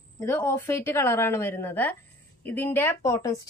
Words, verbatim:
ഇത് of white കളറാണ് വരുന്നത്. ഇതിന്റെ ബോട്ടം